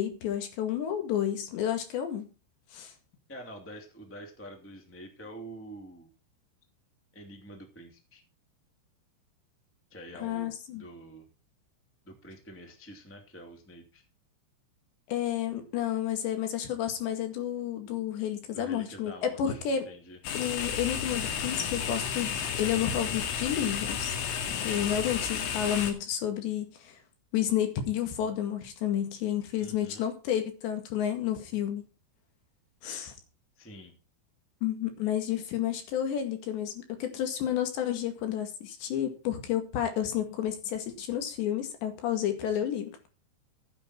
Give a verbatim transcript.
eu acho que é um ou dois, mas eu acho que é um. É, não, o da, o da história do Snape é o Enigma do Príncipe. Que aí é ah, o sim. do, do príncipe mestiço, né? Que é o Snape. É, não, mas, é, mas acho que eu gosto mais é do, do Relíquias da Morte. Da é porque entendi. O Enigma do Príncipe, eu gosto, ele é meu favorito de livros. Ele realmente fala muito sobre o Snape e o Voldemort também, que infelizmente uhum. não teve tanto, né, no filme. Sim. Mas de filme acho que é o Relíquia mesmo. Eu que trouxe uma nostalgia quando eu assisti, porque eu, eu, assim, eu comecei a assistir nos filmes, aí eu pausei pra ler o livro.